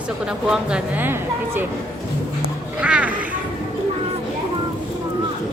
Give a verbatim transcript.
있었구나 보안관은. 그치? 아!